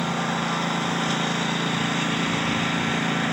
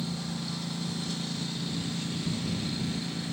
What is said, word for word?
(no speech)